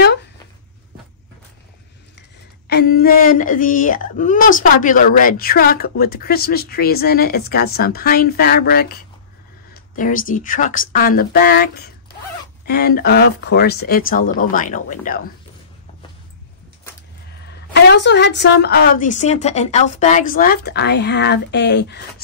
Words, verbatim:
And then the most popular red truck with the Christmas trees in it. It's got some pine fabric. There's the trucks on the back. And of course, it's a little vinyl window. I also had some of the Santa and Elf bags left. I have a